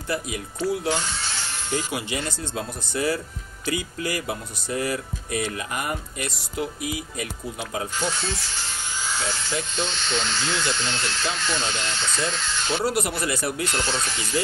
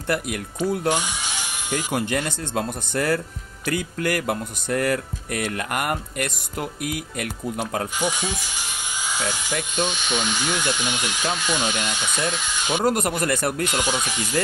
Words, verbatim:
y el cooldown. Okay, con Genesis vamos a hacer triple, vamos a hacer eh, la A, esto y el cooldown para el focus. Perfecto, con Dios ya tenemos el campo, no hay nada que hacer. Con Rondos usamos el S L B solo por los equis de.